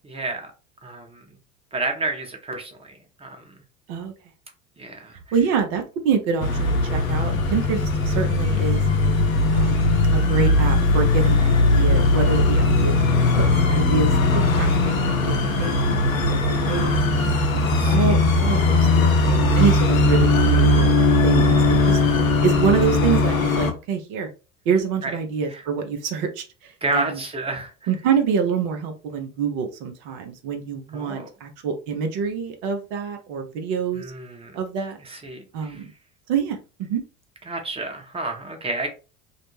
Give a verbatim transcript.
Yeah, um, but I've never used it personally, um, Oh, okay. yeah. Well, yeah, that would be a good option to check out. Pinterest certainly is a great app for getting ideas, whether it be ideas or ideas that don't have to make your own page, you can make a page, all all of those things, any sort of really creative things. It just is one of those things that is like, "Okay, here, here's a bunch of Right. ideas for what you've searched," and Gotcha. can kind of be a little more helpful than Google sometimes when you want Oh. actual imagery of that or videos Mm, of I that. see. Um, so yeah, mhm. Gotcha, huh, okay,